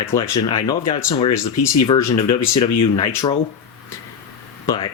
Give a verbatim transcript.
collection. I know I've got it somewhere as the P C version of W C W Nitro, but